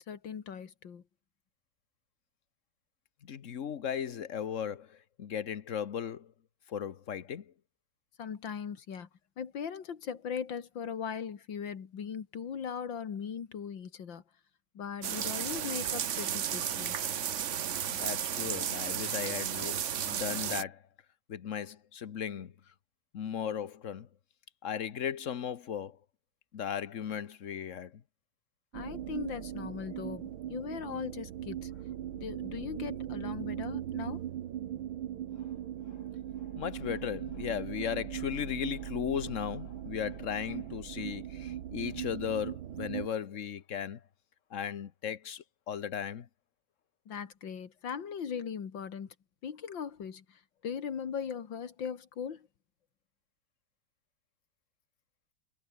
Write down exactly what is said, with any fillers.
certain toys too. Did you guys ever get in trouble for fighting? Sometimes, yeah, my parents would separate us for a while if we were being too loud or mean to each other, but we'd always make up pretty quickly. That's good. I wish I had done that with my sibling more often. I regret some of uh, the arguments we had. I think that's normal though. You were all just kids. Do, do you get along better now? Much better. Yeah, we are actually really close now. We are trying to see each other whenever we can and text all the time. That's great. Family is really important. Speaking of which, do you remember your first day of school?